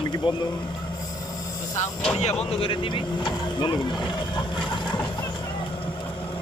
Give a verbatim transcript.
কি বন্ধ তো সাউন্ড ইয়া বন্ধ করে দিবি বন্ধ করে